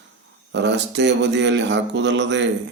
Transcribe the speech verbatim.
ರಸ್ತೆಯ ಬದಿಯಲ್ಲಿ ಹಾಕುವುದಲ್ಲದೆ